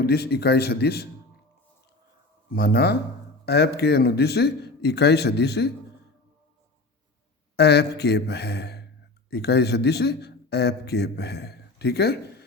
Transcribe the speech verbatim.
अनुदिश इकाई सदिश माना एफ के अनुदिश इकाई सदिश एफ केप है, इकाई सदिश एफ केप है। ठीक है।